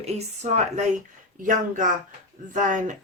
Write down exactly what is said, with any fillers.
is slightly younger than